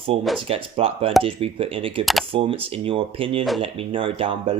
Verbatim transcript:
performance against Blackburn. Did we put in a good performance in your opinion? Let me know down below.